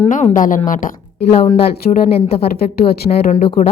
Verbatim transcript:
ఉండాలన్నమాట. ఇలా ఉండాలి. చూడండి ఎంత పర్ఫెక్ట్గా వచ్చినాయి రెండు కూడా.